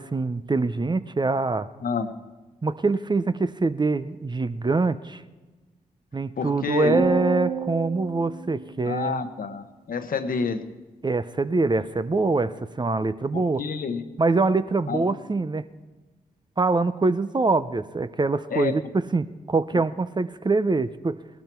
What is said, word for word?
assim, inteligente é a... Ah. Uma que ele fez naquele C D gigante. Nem Porque... tudo é como você quer. Ah, tá. Essa é dele. Essa é dele, essa é boa, essa assim, é uma letra boa. Porque... Mas é uma letra ah. boa, assim, né? Falando coisas óbvias. Aquelas coisas, é. tipo assim, qualquer um consegue escrever. Tipo,